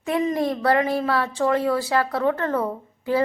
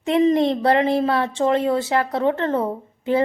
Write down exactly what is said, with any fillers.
તીનની બરણીમાં ચોળિયો શાક રોટલો